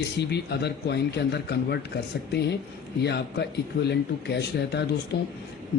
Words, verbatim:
किसी भी other coin के अंदर कन्वर्ट कर सकते हैं। ये आपका इक्विवेलेंट टू कैश रहता है दोस्तों।